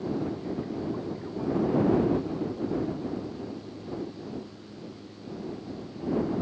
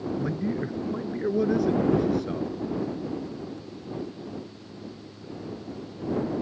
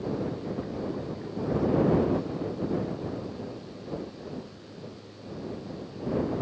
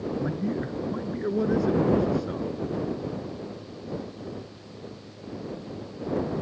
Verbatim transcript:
My gear, my gear, what is it? What is this stuff?